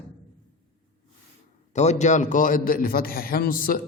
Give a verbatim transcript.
توجه القائد لفتح حمص